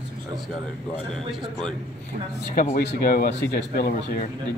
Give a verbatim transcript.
I just got to go out there and just play. Just a couple of weeks ago, uh, C J Spiller was here. Did